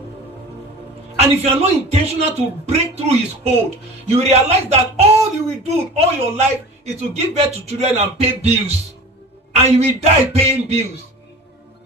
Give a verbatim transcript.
And if you are not intentional to break through his hold, you realize that all you will do all your life is to give birth to children and pay bills. And you will die paying bills.